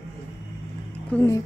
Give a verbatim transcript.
국내